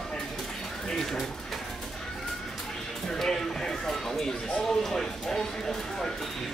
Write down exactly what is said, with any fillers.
Anything. And, and so all those like all those people like